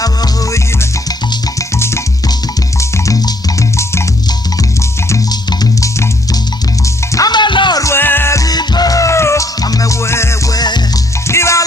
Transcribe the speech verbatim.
I'm a Lord where we go. I'm a where where.